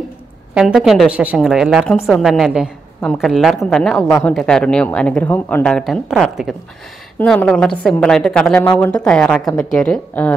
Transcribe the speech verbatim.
എന്തൊക്കെയുണ്ട് വിശേഷങ്ങൾ? എല്ലാവർക്കും സുഖം തന്നെയല്ലേ? നമുക്കെല്ലാവർക്കും തന്നെ അള്ളാഹുവിൻ്റെ കാരുണ്യവും അനുഗ്രഹവും ഉണ്ടാകട്ടെ എന്ന് പ്രാർത്ഥിക്കുന്നു. ഇന്ന് നമ്മൾ വളരെ സിമ്പിളായിട്ട് കടലമാവ് കൊണ്ട് തയ്യാറാക്കാൻ പറ്റിയൊരു